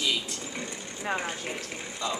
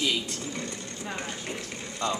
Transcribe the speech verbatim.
G eighteen. No, not G eighteen. Oh.